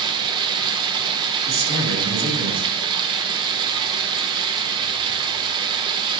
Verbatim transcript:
Estenda as musiquinhas